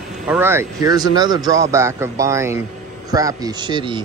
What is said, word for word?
All right, here's another drawback of buying crappy, shitty